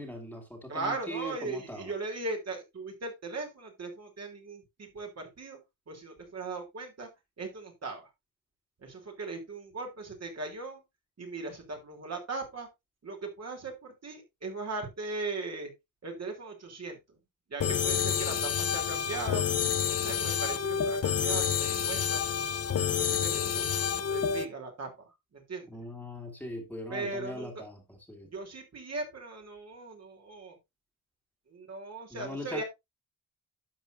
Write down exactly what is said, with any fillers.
Mira, la foto está Claro, aquí, ¿no? ¿cómo Y, y yo estaba? le dije, "Ta- tuviste el teléfono, el teléfono no tenía ningún tipo de partido, pues si no te fueras dado cuenta, esto no estaba. Eso fue que le diste un golpe, se te cayó y mira, se te aflojó la tapa. Lo que puedes hacer por ti es bajarte el teléfono ochocientos, ya que puede ser que la tapa sea cambiada. No sé, me parece que fuera cambiada, cincuenta, porque tiene mucho punto de pega la tapa, ¿me entiendes? Ah, sí, pudieron haber Pero cambiado la nunca, tapa, sí. yo sí pillé, pero no, no, no, o sea, No no le sería echaste